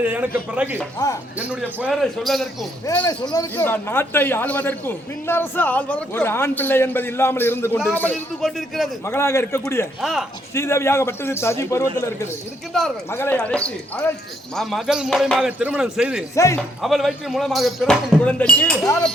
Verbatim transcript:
எனக்கு பிறகு என்னுடைய பெயரை சொல்வதற்கும் இந்த நாட்டை ஆள்வதற்கும் பின்னரசு ஆள்வதற்கும் ஒரு ஆண் பிள்ளை என்பது இல்லாமல் இருந்து கொண்டிருக்கிறது. மகளாக இருக்கக்கூடிய ஸ்ரீதேவியாகப்பட்டது ததி பருவத்தில் இருக்குது இருக்கின்றார்கள். மகளை அழைத்து மகள் மூலமாக திருமணம் செய்து அவள் வயிற்றின் மூலமாக பிறக்கும் குழந்தைக்கு